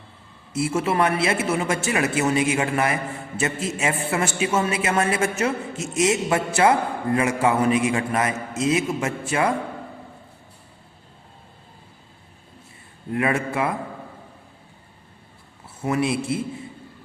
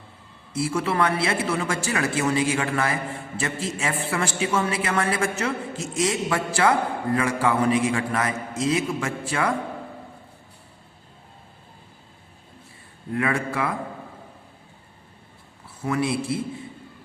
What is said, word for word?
ई को तो मान लिया कि दोनों बच्चे लड़के होने की घटना है, जबकि एफ समष्टि को हमने क्या मान लिया बच्चों कि एक बच्चा लड़का होने की घटना है। एक बच्चा लड़का होने की